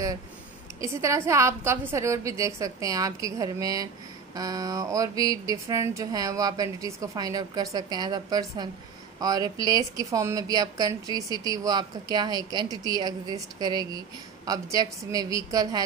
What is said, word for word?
इसी तरह से आप काफ़ी सारे और भी देख सकते हैं आपके घर में और भी डिफरेंट जो हैं वो आप एंटिटीज़ को फाइंड आउट कर सकते हैं एज अ पर्सन। और प्लेस की फॉर्म में भी आप कंट्री, सिटी, वो आपका क्या है, एक एंटिटी एग्जिस्ट करेगी। ऑब्जेक्ट्स में व्हीकल है,